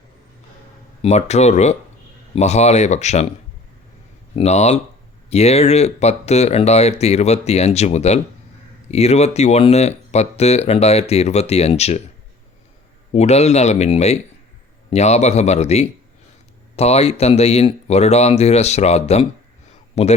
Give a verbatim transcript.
மற்றொரு மகாலயபக்ஷன் நாள் ஏழு பத்து ரெண்டாயிரத்தி இருபத்தி அஞ்சு முதல் இருபத்தி ஒன்று பத்து ரெண்டாயிரத்தி இருபத்தி அஞ்சு. உடல் நலமின்மை, ஞாபக மறதி, தாய் தந்தையின் வருடாந்திர ஸ்ராத்தம் முதல்